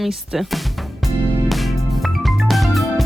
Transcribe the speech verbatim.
Misty.